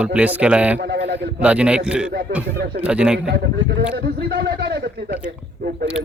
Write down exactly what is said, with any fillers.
place केला आहे दाजी नाईक दाजी नाईक